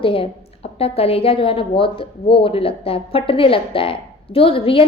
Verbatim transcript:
है, अपना कलेजा जो है ना बहुत वो होने लगता है, फटने लगता है। जो रियल